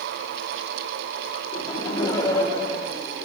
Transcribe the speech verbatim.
(no speech)